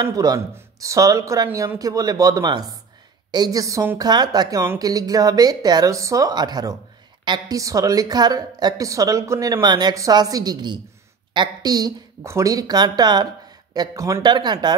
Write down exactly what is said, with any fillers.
পূরণ সরল করার নিয়মকে বলে বদমাস। এই যে সংখ্যা তাকে অঙ্কে লিখলে হবে তেরোশো আঠারো। একটি সরলরেখার একটি সরলকোণের মান একশো আশি ডিগ্রি। একটি ঘড়ির কাঁটার এক ঘন্টার কাঁটার